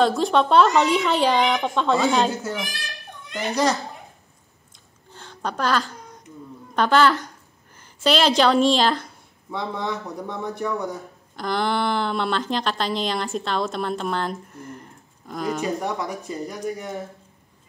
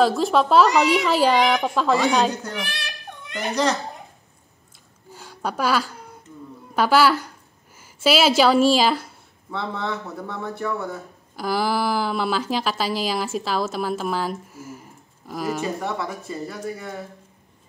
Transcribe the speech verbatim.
Bagus, Papa. Holly hai ya. Papa Holly hai. Papa. Papa. Saya Johnny ya. Mama, udah mama jawab dah. Ah, mamahnya katanya yang ngasih tahu teman-teman. Hmm. Hmm.